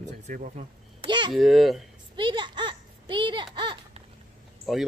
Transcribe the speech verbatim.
Take the tape off now? Yeah. Yeah. Speed it up. Speed it up. Oh, he